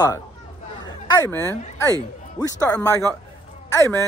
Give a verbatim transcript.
Hey, man. Hey, we starting Mike up. Hey, man.